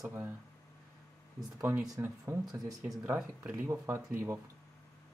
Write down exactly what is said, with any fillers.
Из дополнительных функций здесь есть график приливов и отливов.